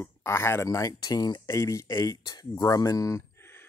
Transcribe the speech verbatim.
I had a nineteen eighty-eight Grumman